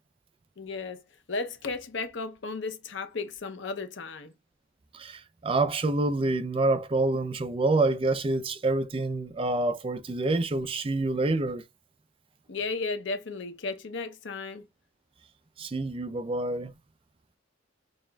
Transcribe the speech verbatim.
Yes. Let's catch back up on this topic some other time. Absolutely not a problem. So, well, I guess it's everything uh, for today. So, see you later. Yeah, yeah, definitely. Catch you next time. See you. Bye bye.